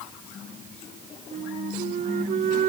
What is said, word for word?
(no speech)